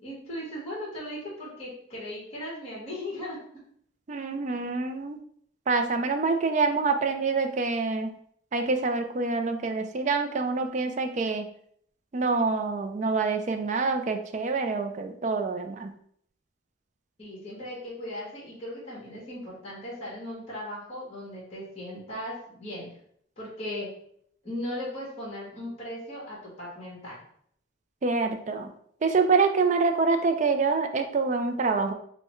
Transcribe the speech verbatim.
Y tú dices, bueno, te lo dije porque creí que eras mi amiga. Ujú. Pasa, menos mal que ya hemos aprendido que hay que saber cuidar lo que decir, aunque uno piensa que no, no va a decir nada, aunque es chévere o que todo lo demás. Y siempre hay que cuidarse y creo que también es importante estar en un trabajo donde te sientas bien, porque no le puedes poner un precio a tu paz mental. Cierto. Si supieras que me recordaste que yo estuve en un trabajo.